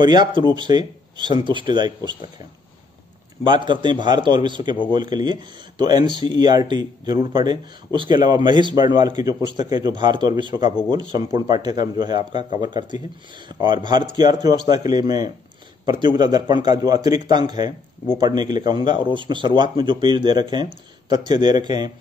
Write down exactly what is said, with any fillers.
पर्याप्त रूप से संतुष्टिदायक पुस्तक है। बात करते हैं भारत और विश्व के भूगोल के लिए, तो एनसीईआरटी जरूर पढ़ें। उसके अलावा महेश बर्णवाल की जो पुस्तक है जो भारत और विश्व का भूगोल संपूर्ण पाठ्यक्रम जो है आपका कवर करती है। और भारत की अर्थव्यवस्था के लिए मैं प्रतियोगिता दर्पण का जो अतिरिक्त अंक है वो पढ़ने के लिए कहूंगा, और उसमें शुरुआत में जो पेज दे रखे हैं, तथ्य दे रखे हैं